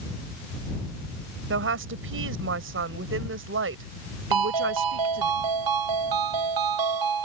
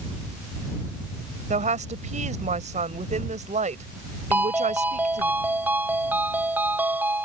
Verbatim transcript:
Thou hast appeased my son within this light, in which I speak to thee.